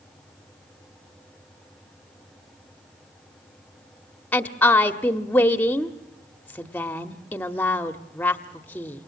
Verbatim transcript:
"And I've been waiting," said Van, in a loud, wrathful key.